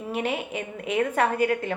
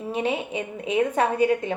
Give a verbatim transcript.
ഇങ്ങനെ ഏത് സാഹചര്യത്തിലും